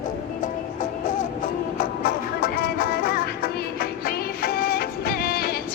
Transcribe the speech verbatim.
(no speech)